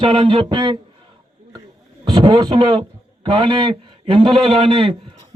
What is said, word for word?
చెప్పి స్పోర్ట్స్ లో కానీ ఇందులో కానీ